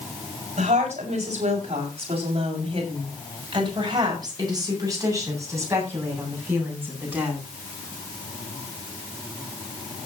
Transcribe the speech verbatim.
The heart of Missus Wilcox was alone hidden, and perhaps it is superstitious to speculate on the feelings of the dead.